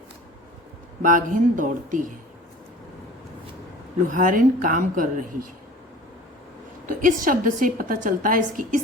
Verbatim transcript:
बाघिन दौड़ती है, लुहारिन काम कर रही है। तो इस शब्द से पता चलता है इसकी इस